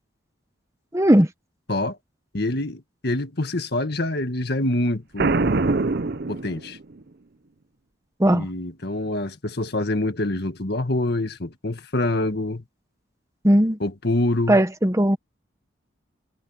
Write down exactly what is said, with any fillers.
Hum, só. E ele, ele por si só, ele já, ele já é muito potente. uau. E, então, as pessoas fazem muito ele junto do arroz, junto com frango, Hum, ou puro. parece bom.